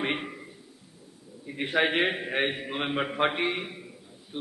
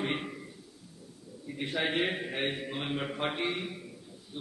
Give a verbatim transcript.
He decided as November thirtieth